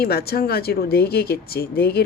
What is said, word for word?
마찬가지로 네 개겠지. 네 개를